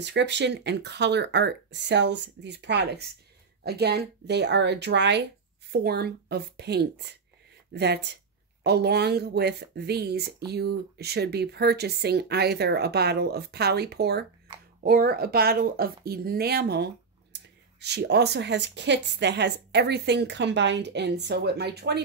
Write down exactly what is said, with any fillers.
Description and Color Art sells these products. Again, they are a dry form of paint that, along with these, you should be purchasing either a bottle of Polypore or a bottle of enamel. She also has kits that has everything combined in. So with my twenty